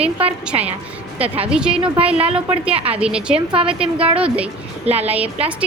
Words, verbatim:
green park છાયા તથા વિજયનો ભાઈ લાલો પણ ત્યાં આવીને જેમ ફાવે તેમ ગાળો દઈ લાલાએ પ્લાસ્ટિક